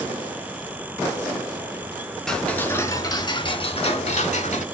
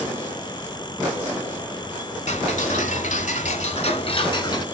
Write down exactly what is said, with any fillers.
(no speech)